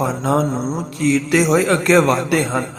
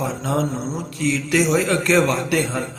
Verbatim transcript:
ਤੂਫਾਨਾਂ ਨੂੰ ਚੀਰਦੇ ਹੋਏ ਅੱਗੇ ਵਧਦੇ ਹਨ।